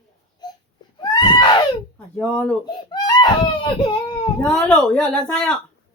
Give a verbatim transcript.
ရောလို့ရောလို့ရလက်ဆိုင်ရ